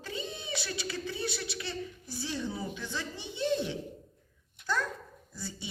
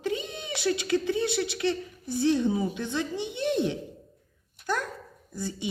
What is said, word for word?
трішечки-трішечки зігнути з однієї та з іншої.